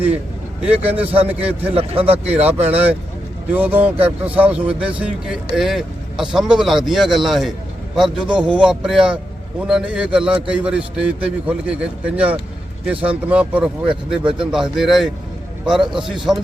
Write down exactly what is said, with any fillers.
ਇਹ ਕਹਿੰਦੇ ਸਨ ਕਿ ਇੱਥੇ ਲੱਖਾਂ ਦਾ ਘੇਰਾ ਪੈਣਾ ਹੈ ਤੇ ਉਦੋਂ ਕੈਪਟਨ ਸਾਹਿਬ ਸੋਚਦੇ ਸੀ ਕਿ ਇਹ ਅਸੰਭਵ ਲੱਗਦੀਆਂ ਗੱਲਾਂ ਇਹ, ਪਰ ਜਦੋਂ ਹੋ ਵਾਪਰਿਆ ਉਹਨਾਂ ਨੇ ਇਹ ਗੱਲਾਂ ਕਈ ਵਾਰੀ ਸਟੇਜ ਤੇ ਵੀ ਖੁੱਲ੍ਹ ਕੇ ਕਹੀਆਂ ਕਿ ਸੰਤ ਮਹਾਂਪੁਰਖ ਭਵਿੱਖ ਦੇ ਵਚਨ ਦੱਸਦੇ ਰਹੇ, ਪਰ ਅਸੀਂ ਸਮਝ